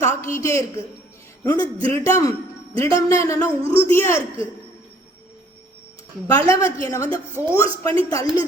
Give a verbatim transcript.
தாக்கிட்டே இருக்கு. இன்னொன்று திருடம், திருடம்னா என்னன்னா உறுதியா இருக்கு. பலவத் என்னை வந்து ஃபோர்ஸ் பண்ணி தள்ளுது.